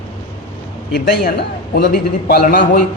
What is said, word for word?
ਇੱਦਾਂ ਹੀ ਆ ਨਾ, ਉਹਨਾਂ ਦੀ ਜਿਹੜੀ ਪਾਲਣਾ ਹੋਈ